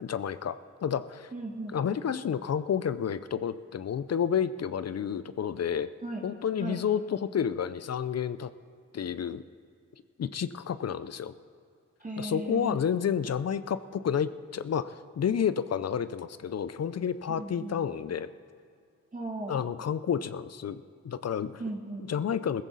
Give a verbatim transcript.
ジャマイカ。ただ、うんアメリカ人の観光客が行くところってモンテゴベイって呼ばれるところで、うん、はい、本当にリゾートホテルがに、さんげん建っている一区画なんですよ。そこは全然ジャマイカっぽくないっちゃ、まあ、レゲエとか流れてますけど、基本的にパーティータウンで、あの観光地なんです。だから、ジャマイカの